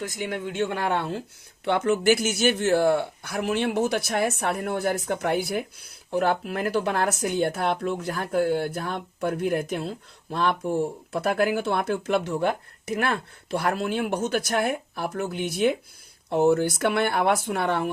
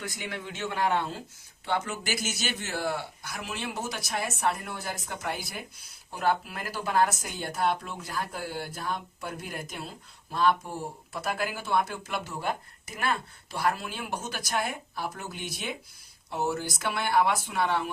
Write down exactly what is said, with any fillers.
तो इसलिए मैं वीडियो बना रहा हूँ। तो आप लोग देख लीजिए, हारमोनियम बहुत अच्छा है, साढ़े नौ हज़ार इसका प्राइस है। और आप मैंने तो बनारस से लिया था, आप लोग जहाँ जहाँ पर भी रहते हो वहाँ आप पता करेंगे तो वहाँ पे उपलब्ध होगा, ठीक ना। तो हारमोनियम बहुत अच्छा है, आप लोग लीजिए। और इसका मैं आवाज़ सुना रहा हूँ।